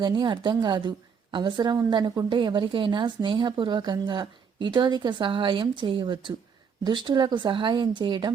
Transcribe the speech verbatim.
అని అర్థం కాదు. అవసరం ఉందనుకుంటే ఎవరికైనా స్నేహపూర్వకంగా ఇతోధిక సహాయం చేయవచ్చు. దుష్టులకు సహాయం చేయడం